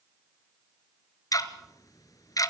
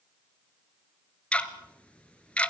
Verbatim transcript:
(no speech)